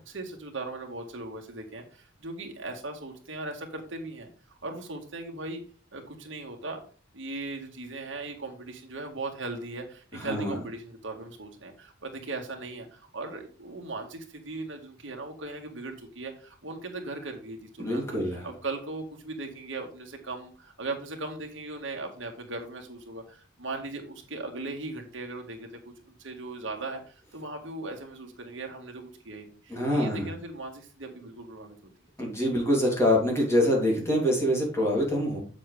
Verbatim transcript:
से सच बता रहा हूँ, मैंने बहुत से लोग ऐसे देखे हैं, जो कि ऐसा सोचते हैं और ऐसा करते भी हैं। और वो सोचते हैं कि भाई अ, कुछ नहीं होता, ये जो चीज़ें हैं, ये कॉम्पिटिशन जो है बहुत हेल्दी है, एक हाँ, हेल्दी हाँ। कॉम्पिटिशन के तौर पे हम सोच रहे हैं। पर देखिए ऐसा नहीं है और वो मानसिक स्थिति ना जिनकी है ना, वो कहीं न कहीं बिगड़ चुकी है, वो उनके अंदर घर कर गई है चीज़ तुरंत ही। बिल्कुल। अब कल को वो कुछ भी देखेंगे अपने से कम, अगर अपने से कम देखेंगे, उन्हें अपने आप में गर्व महसूस होगा। मान लीजिए उसके अगले ही घंटे अगर वो देख लेते हैं कुछ उनसे जो ज़्यादा है, तो वहाँ पे वो ऐसा महसूस करेंगे, यार हमने तो कुछ किया ही नहीं। तो ये देखिए हाँ। ना, फिर मानसिक स्थिति आपकी बिल्कुल प्रभावित होती है। जी, बिल्कुल सच कहा आपने कि जैसा देखते हैं वैसे-वैसे प्रभावित हम हों।